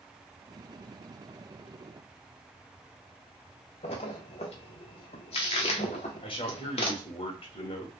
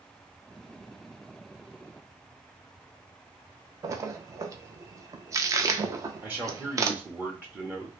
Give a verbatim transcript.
I shall here use the word to denote